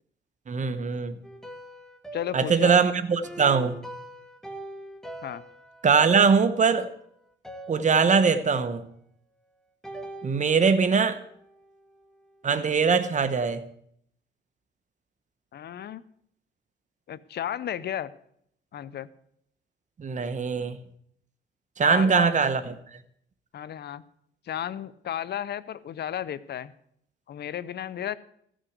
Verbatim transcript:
हम्म हम्म। चलो अच्छा पूछो। चलो अब मैं पूछता हूँ। हाँ। काला हूं पर उजाला देता हूँ, मेरे बिना अंधेरा छा जाए। हाँ, चांद है क्या आंसर? नहीं, चांद काला कहाँ है। काला होता है? अरे हाँ, चांद काला है पर उजाला देता है और मेरे बिना अंधेरा